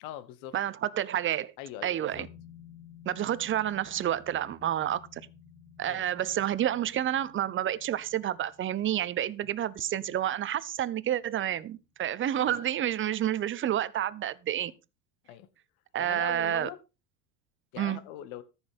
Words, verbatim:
اه بالظبط. بعد ما تحط الحاجات. ايوه ايوه ايوه, أيوة. ما بتاخدش فعلا نفس الوقت، لا ما اكتر. آه بس ما هي دي بقى المشكله، ان انا ما, ما بقتش بحسبها بقى، فاهمني؟ يعني بقيت بجيبها بالسنس اللي هو انا حاسه ان كده تمام، فاهم قصدي؟ مش مش مش بشوف الوقت عدى قد ايه. ايوه. آه يعني لو